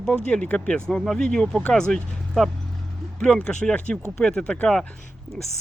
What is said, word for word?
Обалдели, капець. Ну, на відео показують, та пленка, що я хотів купити, така